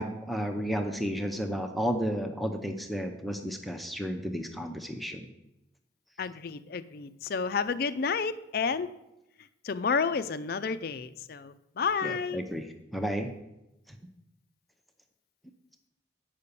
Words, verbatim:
uh, realizations about all the all the things that was discussed during today's conversation. Agreed, agreed. So have a good night, and tomorrow is another day. So Yeah, I bye. agree. Bye bye.